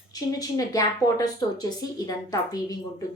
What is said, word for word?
చిన్న చిన్న గ్యాప్ బార్డర్స్తో వచ్చేసి ఇదంతా వీవింగ్ ఉంటుంది.